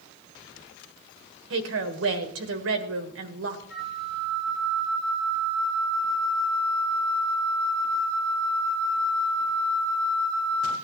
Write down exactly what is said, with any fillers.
Take her away to the Red Room and lock her.